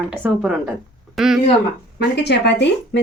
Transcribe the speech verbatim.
Super ఉంటుంది. ఇదమ్మా మనకి చపాతి